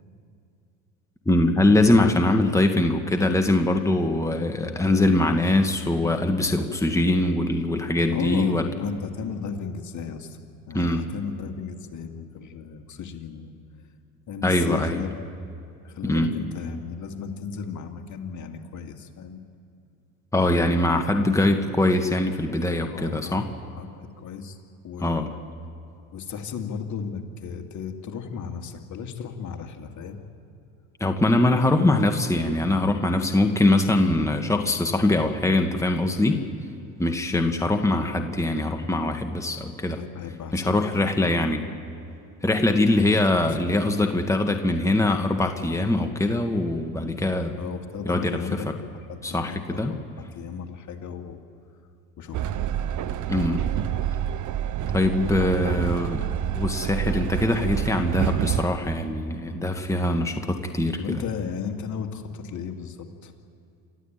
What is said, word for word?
مم. هل لازم عشان اعمل دايفنج وكده لازم برضو آه، انزل مع ناس والبس الاكسجين وال- والحاجات دي اه اه، ولا؟ ما انت هتعمل دايفنج ازاي يا اسطى؟ يعني مم. هتعمل دايفنج ازاي من غير اكسجين؟ يعني ايوه ازاي ايوه. كده؟ خلي بالك انت، مم. يعني لازم تنزل مع مكان يعني كويس، فاهم؟ اه يعني مع حد جايد كويس يعني في البداية اه وكده اه، صح؟ مع جهاز كويس و... اه. واستحسن برضو انك ت... تروح مع نفسك، بلاش تروح مع رحلة، فاهم؟ او ما انا ما انا هروح مع نفسي، يعني انا هروح مع نفسي، ممكن مثلا شخص صاحبي او حاجة، انت فاهم قصدي. مش مش هروح مع حد، يعني هروح مع واحد بس او كده. هيبقى هيبقى مش احسن هروح لك. رحلة يعني. الرحلة دي اللي هي اللي هي قصدك بتاخدك من هنا أربع أيام أو كده وبعد كده اه، بتاخدك يقعد من هنا يلففك. لحد صح كده؟ اه أربع أيام ولا حاجة و... وشكرا. مم. طيب آه، والساحل انت كده حكيت لي عن دهب بصراحة، يعني دهب فيها نشاطات كتير طب انت كده. يعني انت ناوي تخطط لإيه بالظبط؟